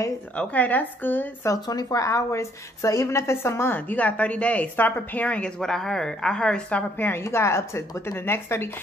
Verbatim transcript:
Okay, that's good. So twenty-four hours. So even if it's a month, you got thirty days. Start preparing is what I heard. I heard start preparing. You got up to within the next thirty.